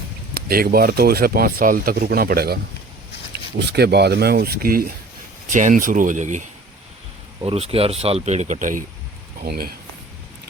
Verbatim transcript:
एक बार तो उसे पाँच साल तक रुकना पड़ेगा, उसके बाद में उसकी चैन शुरू हो जाएगी और उसके हर साल पेड़ कटाई होंगे।